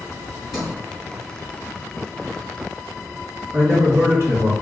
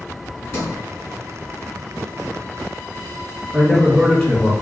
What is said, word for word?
I never heard of him.